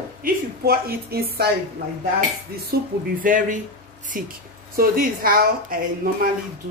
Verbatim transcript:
If you pour it inside like that, the soup will be very thick. So this is how I normally do